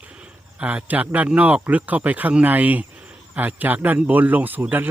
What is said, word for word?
จากด้านนอกลึกเข้าไปข้างในจากด้านบนลงสู่ด้าน